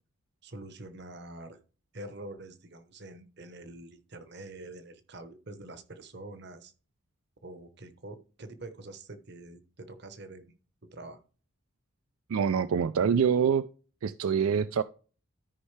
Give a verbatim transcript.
solucionar errores, digamos, en, en el internet, en el cable, pues, de las personas, o qué, co- qué tipo de cosas te, te, te toca hacer en tu trabajo. No, no, como tal, yo estoy eh, trabajando